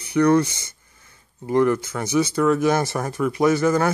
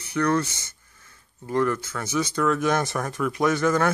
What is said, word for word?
fuse blew the transistor again, so I had to replace that, and I